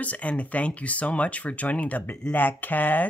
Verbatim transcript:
And thank you so much for joining the Black Cat